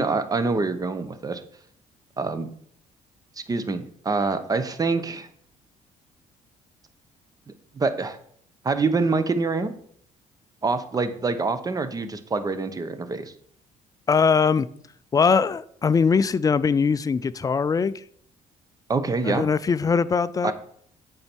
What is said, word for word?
I, I know where you're going with it. Um, excuse me. Uh, I think, but have you been micing your amp off like like often, or do you just plug right into your interface? Um, well, I mean, recently I've been using Guitar Rig. Okay, yeah. I don't know if you've heard about that.